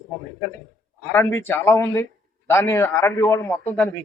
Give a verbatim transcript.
ఉంది. ఎందుకంటే are and B చాలా ఉంది, దాన్ని ఆర్ అండ్ బి వాళ్ళు మొత్తం దాన్ని